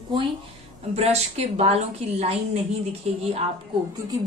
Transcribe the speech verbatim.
कोई ब्रश के बालों की लाइन नहीं दिखेगी आपको, क्योंकि